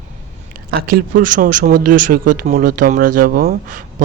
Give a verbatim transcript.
আখিলপুর সমুদ্র সৈকত মূলত আমরা যাব